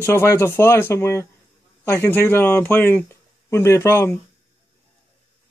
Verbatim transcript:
So if I have to fly somewhere, I can take that on a plane. Wouldn't be a problem.